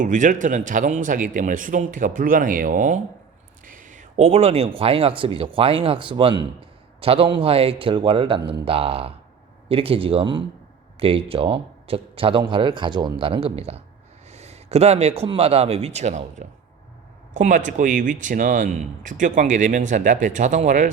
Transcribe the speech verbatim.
리절트는 자동사이기 때문에 수동태가 불가능해요. 오버러닝은 과잉학습이죠. 과잉학습은 자동화의 결과를 낳는다. 이렇게 지금 되어 있죠. 즉 자동화를 가져온다는 겁니다. 그 다음에 콤마 다음에 위치가 나오죠. 콤마 찍고 이 위치는 주격관계 대명사인데 앞에 자동화를